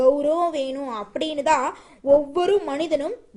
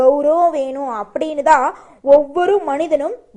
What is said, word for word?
கௌரவம் வேணும் அப்படின்னு தான் ஒவ்வொரு மனிதனும்